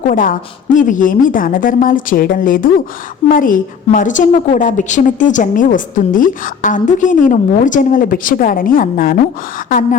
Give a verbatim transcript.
కూడా నీవు ఏమీ దాన ధర్మాలు చేయడం లేదు, మరి మరుజన్మ కూడా భిక్షమెత్తే జన్మే వస్తుంది, అందుకే నేను మూడు జన్మల భిక్షగాడని అన్నాను అన్నా